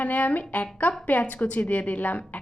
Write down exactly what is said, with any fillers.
এখানে আমি এক কাপ পেঁয়াজ কুচি দিয়ে দিলাম।